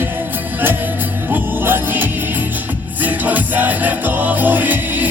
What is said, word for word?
Була ніч, зірко сяйне в тому